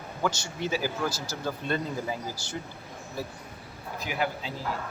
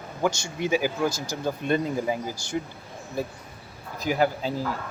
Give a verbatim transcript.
what should be the approach in terms of learning a language? Should, like, if you have any